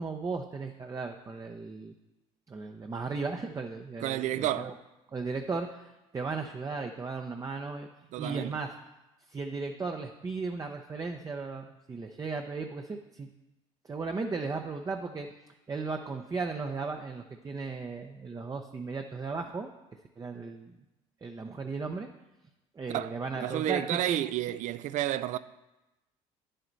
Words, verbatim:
como vos tenés que hablar con el, con el de más arriba, con el, con el director. Con el director, te van a ayudar y te van a dar una mano. Totalmente. Y es más, si el director les pide una referencia, si les llega a pedir, porque si, si, seguramente les va a preguntar porque él va a confiar en los, de abajo, en los que tiene los dos inmediatos de abajo, que serían el, el, la mujer y el hombre. Eh, claro, le van a la subdirectora y, y, y el jefe de departamento.